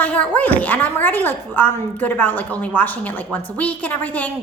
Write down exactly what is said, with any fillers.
my hair oily, and I'm already like um good about like only washing it like once a week and everything.